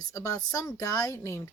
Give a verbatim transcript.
about some guy named